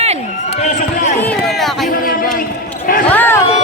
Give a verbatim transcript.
Hindi, wala kayong rebound. Wow!